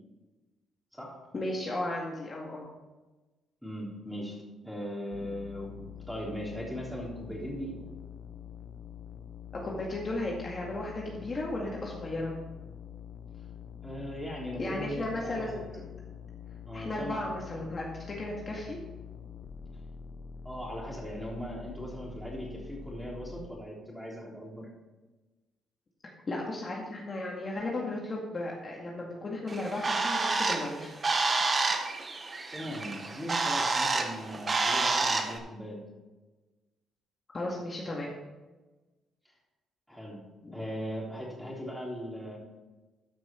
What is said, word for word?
صح؟ ماشي، اه عندي، اه اه. امم ماشي. آه... طيب ماشي، هاتي مثلا الكوبايتين دي. الكوبايتين دول هيك هيعملوا واحدة كبيرة ولا هتبقى صغيرة؟ آه يعني المفروض ان يعني هي احنا تبقى مثلا مثلا. اه احنا أربعة سامعك. مثلا، هتفتكر هتكفي؟ اه على حسب يعني، هما انتوا مثلا في العادي بيكفيكوا اللي هي الوسط، ولا بتبقى عايزه حاجه اكبر؟ لا بص، عارف ان احنا يعني غالبا بنطلب، آه، لما بنكون احنا بالأربعة في البيت بنطلب اللارج. تمام ماشي خلاص، ممكن آه، خليها مثلا ثلاث كوبايات. خلاص ماشي تمام. حلو. آه هات هاتي بقى